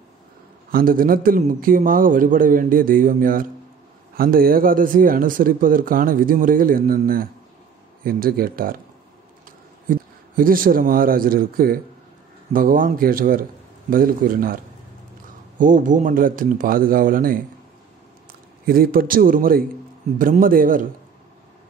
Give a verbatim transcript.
அந்த தினத்தில் முக்கியமாக வழிபட வேண்டிய தெய்வம் யார்? அந்த ஏகாதசியை அனுசரிப்பதற்கான விதிமுறைகள் என்னென்ன என்று கேட்டார். யுதிஷ்டிர மகாராஜருக்கு பகவான் கேசவர் பதில் கூறினார். ஓ பூமண்டலத்தின் பாதுகாவலனே, இதை பற்றி ஒருமுறை பிரம்மதேவர்